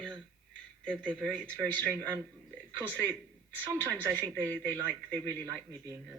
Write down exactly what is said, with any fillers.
Yeah, they're, they're very. It's very strange, and of course they. Sometimes I think they they like they really like me being a